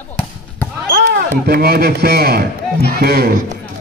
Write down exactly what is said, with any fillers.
Ultimate side. Good.